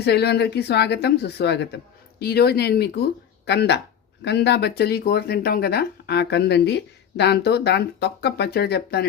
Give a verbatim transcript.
శైలందరికీ స్వాగతం సుస్వాగతం. ఈరోజు నేను మీకు కంద కంద బచ్చలి కూర తింటాం కదా, ఆ కందండి. దాంతో దాని తొక్క పచ్చడి చెప్తాను.